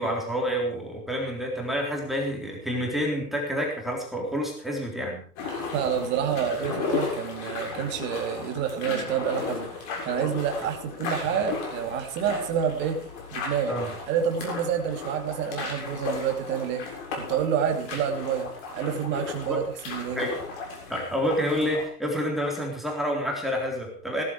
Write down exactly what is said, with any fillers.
وعلى صوابعي وكلام من ده. طب ما انا الحاسبه ايه، كلمتين تك تك خلاص خلصت اتحسبت يعني. لا انا بصراحه في الاول كان ما كانش يقدر يخليني اشتغل بقى قوي، كان عايزني لا احسب كل حاجه، لو هحسبها احسبها بايه؟ بدماغي. قال لي طب افرض مثلا انت مش معاك مثلا انا حاسب مثلا دلوقتي تعمل ايه؟ كنت اقول له عادي طلع الموبايل. قال لي افرض معكش موبايل تحسب ازاي؟ ابوك كان يقول لي افرض انت مثلا في صحراء ومعكش آلة حاسبه، طب